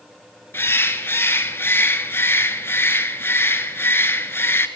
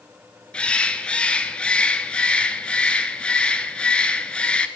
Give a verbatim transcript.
(no speech)